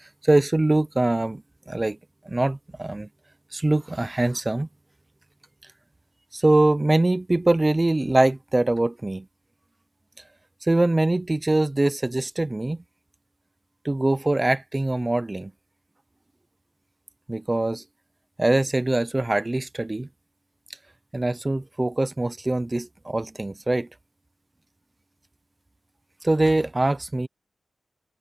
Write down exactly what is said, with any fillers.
So I used to look um, like not um, used to look uh, handsome. So many people really liked that about me. So even many teachers they suggested me to go for acting or modeling because, as I said, you I should hardly study and I should focus mostly on these all things, right? So they asked me